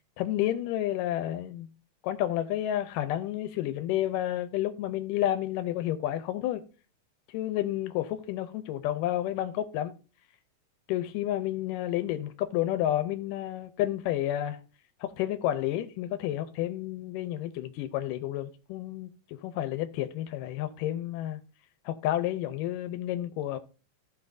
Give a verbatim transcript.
thâm niên rồi là quan trọng là cái à, khả năng xử lý vấn đề và cái lúc mà mình đi làm mình làm việc có hiệu quả hay không thôi. Chứ ngành của Phúc thì nó không chú trọng vào cái bằng cấp lắm, trừ khi mà mình à, lên đến một cấp độ nào đó mình à, cần phải à, học thêm về quản lý thì mình có thể học thêm về những cái chứng chỉ quản lý cũng được, chứ không, chứ không phải là nhất thiết mình phải phải học thêm à, học cao lên giống như bên ngành của